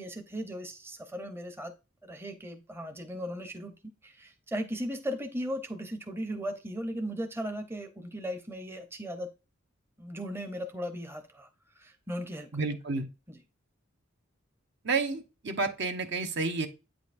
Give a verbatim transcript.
ऐसे थे जो इस सफ़र में मेरे साथ रहे कि हाँ, जिमिंग उन्होंने शुरू की। चाहे किसी भी स्तर पे की हो, छोटी से छोटी शुरुआत की हो, लेकिन मुझे अच्छा लगा कि उनकी लाइफ़ में ये अच्छी आदत जोड़ने में मेरा थोड़ा भी हाथ रहा। मैं उनकी हेल्प करूँ। बिल्कुल। जी। नहीं, ये बात कहीं न कहीं सही है।